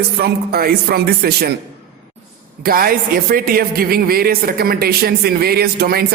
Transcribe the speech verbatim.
is from uh, is from this session. Guys, F A T F giving various recommendations in various domains